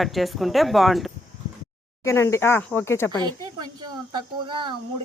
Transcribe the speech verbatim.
Cut చేసుకుంటే బాగుంటుంది. ఓకేనండి, ఓకే చెప్పండి. అయితే కొంచెం తక్కువగా మూడు